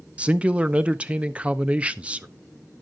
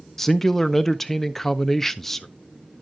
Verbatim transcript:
Singular and entertaining combinations, sir.